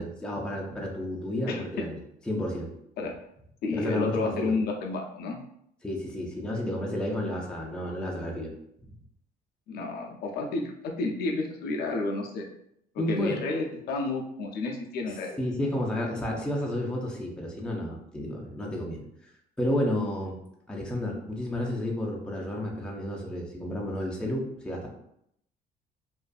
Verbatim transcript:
Ah, para, para tu, tu vida, cien por ciento. Para, sí, y el otro va a ser un step back, ¿no? Sí, sí, sí. Si no, si te compras el iPhone, la vas a, no, no la vas a sacar filo. No, o fácil, fácil, sí, empieza a subir algo, no sé. Porque mis redes estaban como si no existieran redes. Sí, sí, es como sacar, o sea, si vas a subir fotos, sí, pero si no, no, te digo, no te conviene. Pero bueno, Alexander, muchísimas gracias ahí por, por ayudarme a despejar mis dudas sobre si compramos o no el celu, sí, ya está.